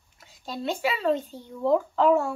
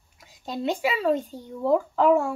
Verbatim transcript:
Then Mister Noisy walked along